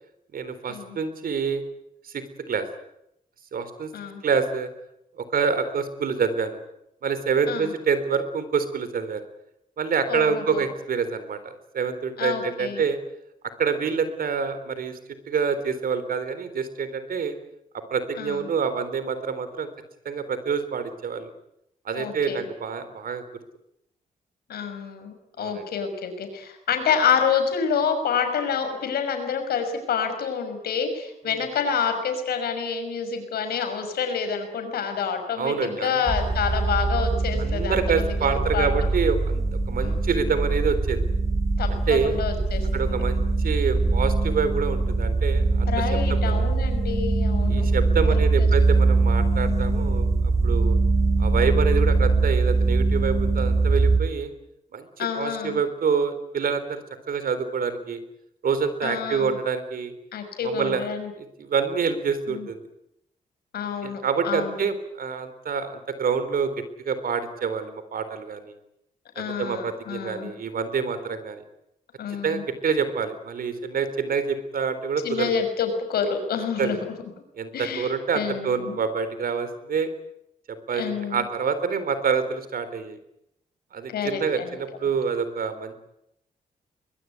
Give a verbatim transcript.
నేను ఫస్ట్ హ్మ్. నుంచి సిక్స్త్ క్లాస్. ఫస్ట్ నుంచి ఆ! సిక్స్త్ క్లాస్ ఒక ఒక స్కూల్‌లో చదివాను. మళ్ళీ ఆ! సెవెంత్ నుంచి టెన్త్ వరకు ఇంకో స్కూల్‌లో చదివాను. మళ్ళీ అక్కడ ఇంకొక ఓహోహో! ఎక్స్‌పీరియన్స్ అన్నమాట. సెవెంత్, ఆ! Tenth okay. ఏంటంటే అక్కడ వీళ్ళంతా మరి స్ట్రిక్ట్‌గా చేసేవాళ్ళు కాదు గానీ జస్ట్ ఏంటంటే ఆ ఆ! ప్రతిజ్ఞను, ఆ వందే మాతరం మాత్రం ఖచ్చితంగా ప్రతిరోజు పాటించేవాళ్ళు. అదైతే ఓకే. నాకు బా బాగా గుర్తు. ఆ! ఓకే. అవునండి. ఓకే. ఓకే. అంటే ఆ రోజుల్లో పాటలు పిల్లలందరూ కలిసి పాడుతూ ఉంటే హ్మ్. వెనకాల ఆర్కెస్ట్రా గాని, ఏ మ్యూజిక్ గాని అవసరం లేదనుకుంటా. అది అవునండి. ఆటోమేటిక్‌గా అన్ చాలా బాగా వచ్చేస్తది అందరూ కలిసి అంతమంది కలిసి పాడతారు పాడడం. కాబట్టి ఒక అంత ఒక మంచి రిథమ్ అనేది వచ్చేది. అంటే తప్పకుండా అక్కడ ఒక వచ్చేస్తుంది. మంచి పాజిటివ్ వైబ్ గూడా ఉంటుంది. అంటే అంత శబ్దం రైట్. కదా! అవునండి. ఈ అవును. శబ్దం అనేది కరెక్ట్‌గా ఎప్పుడైతే చెప్పారు. మనం మాట్లాడతామో అప్పుడు ఆ వైబ్ అనేది గూడా అక్కడంతా ఏదైతే నెగెటివ్ వైబ్ ఉందో అదంతా వెళ్ళిపోయి మంచి ఆ! పాజిటివ్ ఆ! వైబ్‌తో పిల్లలందరూ చక్కగా చదువుకోవడానికి, రోజంతా ఆ! యాక్టివ్‌గా ఉండడానికి యాక్టివ్‌గా మమ్మల్ని ఉండడానికి. ఇ ఇవన్నీ హెల్ప్ చేస్తూ హ్మ్. ఉంటుంది. యాహ్! అవును. కాబట్టి అవును. అందుకే ఆహ్, అంత అంత గ్రౌండ్‌లో గట్టిగా పాడించేవాళ్ళు మా పాటలు గాని, ఆ! లేకపోతే మా ఆ! ప్రతిజ్ఞ గాని, ఈ వందే మాతరం గాని ఖచ్చితంగా హ్మ్. గట్టిగా చెప్పాలి. మళ్ళీ చిన్నగా చిన్నగా చెప్తా అంటే కూడా చిన్నగా కుదరదు. చెప్తే ఒప్పుకోరు. అవును. అస్సలు. ఎంత టోన్ ఉంటే అంత టోన్ హ్మ్. బ బయటికి రావాల్సిందే. చెప్పాల్సిందే. ఆ హ్మ్. తర్వాతనే మా తరగతులు స్టార్ట్ అయ్యాయి. అది కరెక్ట్ చిన్నగా అండి. చిన్నప్పుడు కరెక్ట్. అదొక మంచి